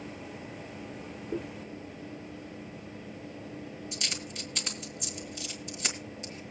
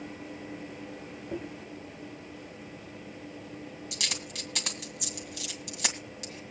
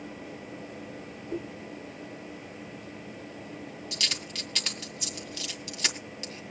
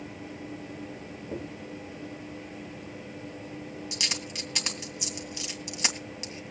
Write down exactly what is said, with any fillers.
(no speech)